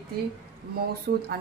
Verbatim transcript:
किती मऊसूद आणि